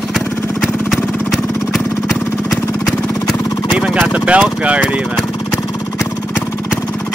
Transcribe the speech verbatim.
Even got the belt guard even.